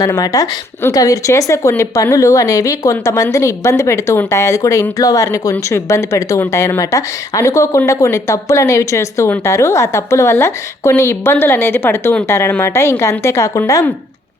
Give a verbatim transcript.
అనమాట. ఇంకా వీరు చేసే కొన్ని పనులు అనేవి కొంతమందిని ఇబ్బంది పెడుతూ ఉంటాయి, అది కూడా ఇంట్లో వారిని కొంచెం ఇబ్బంది పెడుతూ ఉంటాయి అనమాట. అనుకోకుండా కొన్ని తప్పులు అనేవి చేస్తూ ఉంటారు, ఆ తప్పుల వల్ల కొన్ని ఇబ్బందులు అనేది పడుతూ ఉంటారనమాట. ఇంకా అంతేకాకుండా